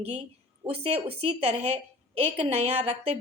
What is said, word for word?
उसे उसी तरह एक नया रक्त